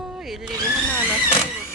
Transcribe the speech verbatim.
일일이 하나하나